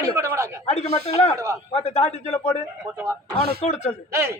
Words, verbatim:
அடிக்க மாட்டேங்களா தாட்டி கீழே போடு அவனை கூட சொல்லு